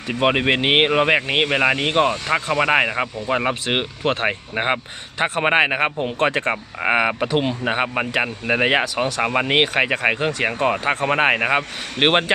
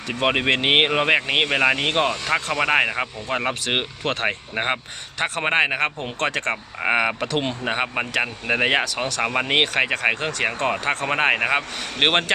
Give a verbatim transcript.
ติดบริเวณนี้ระแวกนี้เวลานี้ก็ทักเข้ามาได้นะครับผมก็รับซื้อทั่วไทยนะครับทักเข้ามาได้นะครับผมก็จะกลับปทุมนะครับวันจันทร์ในระยะ สองถึงสาม วันนี้ใครจะขายเครื่องเสียงก็ทักเข้ามาได้นะครับหรือวัน